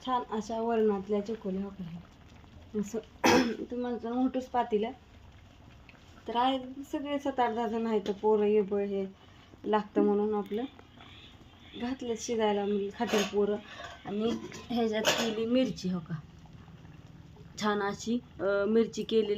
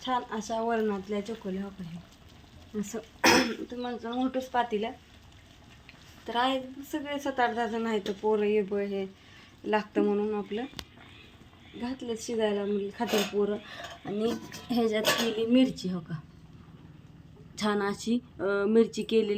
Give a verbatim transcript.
छान अशा वरणातल्या चकोल्या वापरल्या असं तुम्हाला मोठंच पातीला तर आहे सगळे सात आठ दहा जण आहेत तर पोरं ये ब हे लागतं म्हणून आपलं घातलं शिजायला म्हणजे खातील पोरं. आणि ह्याच्यात केली मिरची हो का छान अशी मिरची केलेली